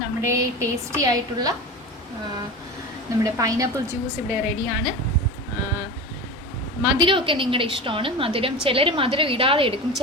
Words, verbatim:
നമ്മുടെ ടേസ്റ്റി ആയിട്ടുള്ള നമ്മുടെ പൈനാപ്പിൾ ജ്യൂസ് ഇവിടെ റെഡിയാണ്. മധുരമൊക്കെ നിങ്ങളുടെ ഇഷ്ടമാണ്. മധുരം ചിലർ മധുരം ഇടാതെ എടുക്കും.